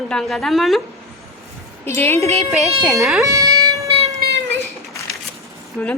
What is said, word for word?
ఉంటాం కదా మనం. ఇదేంటిది? పేస్టేనా? మనం